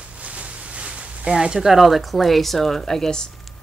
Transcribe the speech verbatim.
And I took out all the clay, so I guess